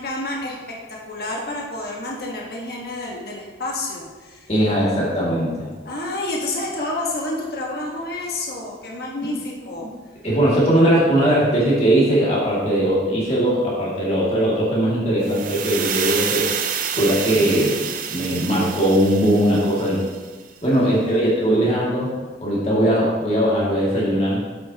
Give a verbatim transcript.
cama espectacular para poder mantener la higiene del, del espacio. Hija, exactamente. Ay, entonces estaba basado en tu trabajo eso, qué magnífico. Eh, bueno, eso fue una de las, una de las tesis que hice, aparte de, hice dos, aparte de lo otro, lo otro fue más interesante que fue la que me marcó un, una cosa. Bueno, este, te voy dejando, ahorita voy a, voy a bajar, voy a desayunar.